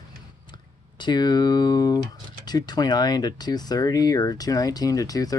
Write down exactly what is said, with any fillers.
two twenty-nine to two thirty or two nineteen to two thirty.